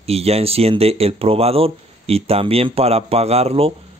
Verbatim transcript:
y ya enciende el probador. Y también para apagarlo